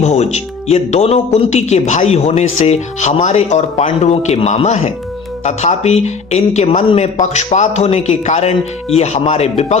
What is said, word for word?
भोज ये दोनों कुंती के भाई होने से हमारे और पांडवों के मामा हैं, तथापि इनके मन में पक्षपात होने के कारण ये हमारे विपक्ष